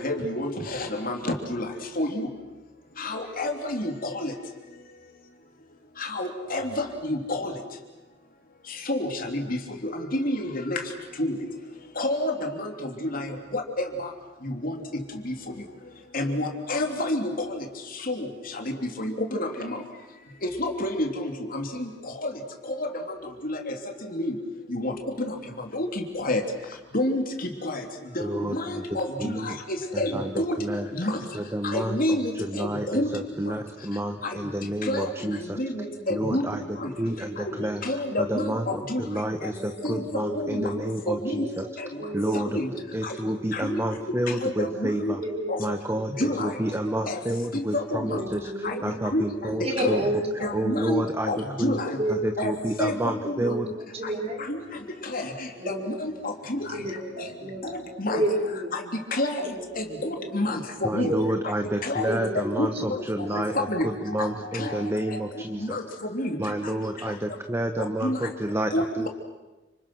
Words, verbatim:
heard the month of the month of July for you. However you call it, however you call it, so shall it be for you. I'm giving you the next two minutes. Call the month of July whatever you want it to be for you. And whatever you call it, so shall it be for you. Open up your mouth. It's not praying in tongues. I'm saying call it. Call the month of July a certain name you want. Open up your mouth. Don't keep quiet. Don't keep quiet. The month of July is a good month. The month of July is a blessed month in the name of Jesus. Lord, I decree and declare that the month of July is a good month in the name of Jesus. Lord, it will be a month filled with favor. My God, it will be a month filled with promises that have been brought forth. Oh Lord, I decree that it will be a month filled. I declare the month of July. I declare it a good month for me. My Lord, I declare the month of July a good month in the name of Jesus. My Lord, I declare the month of July a